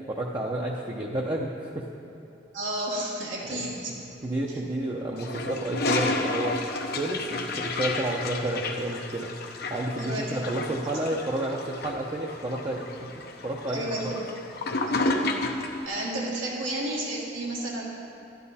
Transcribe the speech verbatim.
اتفرجت على قاعد في جلباب ابي. اه اكيد. دي دي مسلسلات رئيسية اللي هو خلص الثلاث سنة على ثلاثة مشكلة. عندي في البيت ممكن اخلص الحلقة يتفرج على نفس الحلقة تاني في قناة تانية. اتفرجت عليه. انت بتحبه يعني؟ شايف ايه مثلا؟